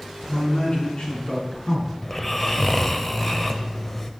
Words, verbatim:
My imagination dot com.